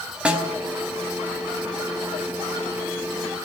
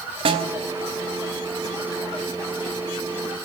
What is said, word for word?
(no speech)